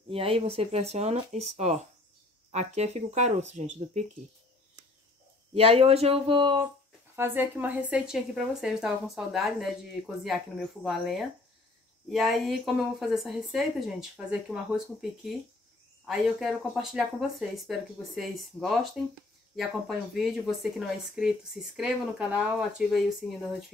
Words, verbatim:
E aí, você pressiona, isso, ó. Aqui fica o caroço, gente, do piqui. E aí, hoje eu vou fazer aqui uma receitinha aqui pra vocês. Eu tava com saudade, né, de cozinhar aqui no meu fogão a lenha. E aí, como eu vou fazer essa receita, gente, fazer aqui um arroz com piqui, aí eu quero compartilhar com vocês. Espero que vocês gostem e acompanhem o vídeo. Você que não é inscrito, se inscreva no canal, ative aí o sininho da notificação.